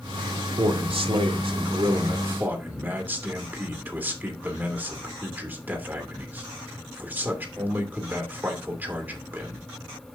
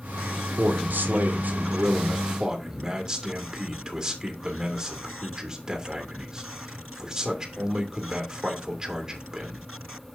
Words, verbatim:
Hordes of slaves and gorilla men fought in mad stampede to escape the menace of the creature's death agonies, for such only could that frightful charge have been.